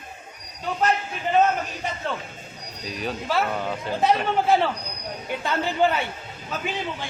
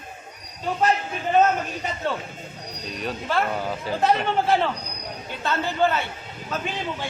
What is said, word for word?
two five, dalawa, magiging tatlo. Ayun. Diba? Uh, o dali mo magkano? eight hundred waray. Mabili mo ba?